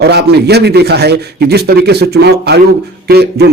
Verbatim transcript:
और आपने यह भी देखा है कि जिस तरीके से चुनाव आयोग के जो